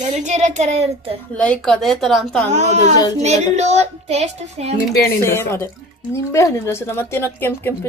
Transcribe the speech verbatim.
ಜಲ್ಜೀರಾ ತರ ಇರುತ್ತೆ ಲೈಕ್ ಅದೇ ತರ ಅಂತ ಅನ್ನೋದು. Smell taste same. ನಿಂಬೆ ಹಣ್ಣಿನ ರಸ. ನಿಂಬೆ ಹಣ್ಣಿನ ರಸ ಮತ್ತೇನೋ ಕೆಂಪು ಕೆಂಪು